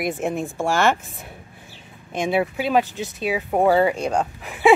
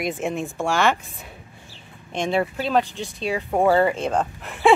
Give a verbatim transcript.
in these blacks, and they're pretty much just here for Ava.